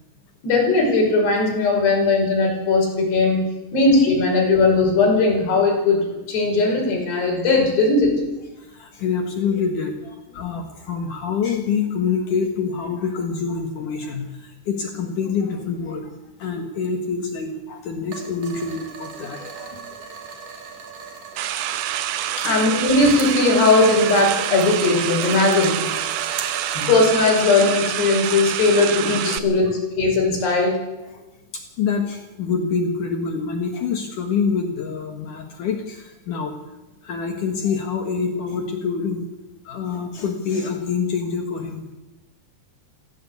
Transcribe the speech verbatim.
Definitely, it reminds me of when the internet first became mainstream and everyone was wondering how it would change everything, and it did, didn't it? It absolutely did. Uh, from how we communicate to how we consume information, it's a completely different world, and A I feels like the next evolution of that. I'm curious to see how it impacts education. Imagine personalized learning experiences tailored to each student's pace and style. That would be incredible. My nephew is struggling with uh, math right now, and I can see how A I powered tutoring uh, could be a game changer for him.